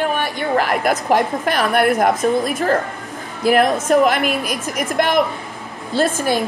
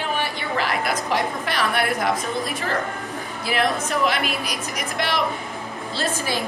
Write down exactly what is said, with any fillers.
You know what? You're right. That's quite profound. That is absolutely true. You know, so I mean, it's it's about listening